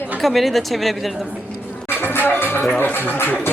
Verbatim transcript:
Kamerayı da çevirebilirdim.